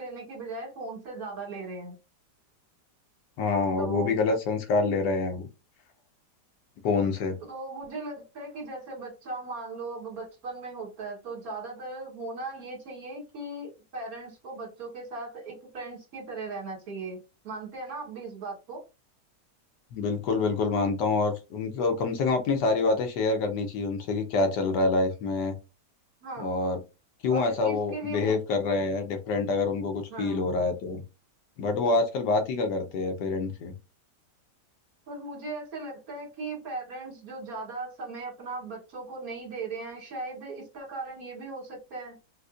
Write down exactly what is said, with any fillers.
लेने के बजाय फोन से ज्यादा ले रहे हैं। हाँ, और वो भी तो गलत संस्कार ले रहे हैं वो फोन से। तो मुझे लगता है कि जैसे बच्चा मान लो अब बचपन में होता है तो ज्यादातर होना ये चाहिए कि पेरेंट्स को बच्चों के साथ एक फ्रेंड्स की तरह रहना चाहिए। मानते हैं ना आप भी इस बात को? बिल्कुल बिल्कुल मानता हूँ, और उनको कम से कम अपनी सारी बातें शेयर करनी चाहिए उनसे कि क्या चल रहा है लाइफ में, हाँ। और क्यों और ऐसा वो इसके लिए बिहेव कर रहे हैं डिफरेंट, अगर उनको कुछ फील हो हाँ, रहा है तो। बट वो आजकल बात ही क्या करते हैं पेरेंट्स से। पर मुझे ऐसे लगता है कि पेरेंट्स जो ज्यादा समय अपना बच्चों को नहीं दे रहे हैं, शायद इसका कारण ये भी हो सकता है